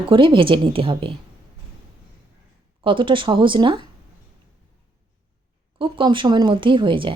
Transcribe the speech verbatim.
করে ভেজে নিতে হবে। কতটা সহজ না, খুব কম সময়ের মধ্যেই হয়ে যায়।